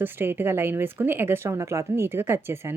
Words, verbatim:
స్ట్రెయిట్‌గా లైన్ వేసుకొని ఎగస్ట్రా ఉన్న క్లాత్‌ని నీట్‌గా కట్ చేశాను.